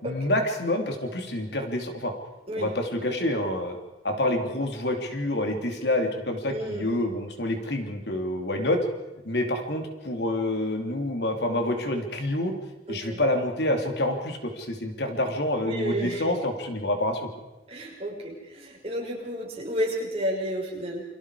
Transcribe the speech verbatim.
maximum, parce qu'en plus c'est une perte d'essence, enfin, on va Oui. pas se le cacher, hein, heu, à part les grosses voitures, les Tesla, les trucs comme ça qui, Mmh. eux, bon, sont électriques donc heu, why not? Mais par contre pour, heu, nous, ma enfin ma voiture, une Clio, je vais Mmh. pas la monter à cent quarante plus, quoi. Parce que c'est une perte d'argent, heu, au Oui, niveau de oui. l'essence et en plus au niveau réparation, quoi. OK et donc du coup, tu sais où est-ce que tu es allé au final?